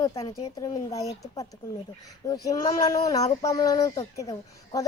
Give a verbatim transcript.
తన చేతుల మీద ఎత్తి పట్టుకున్నాడు. నువ్వు సింహంలను నాగుపాములను తొక్కిదవు.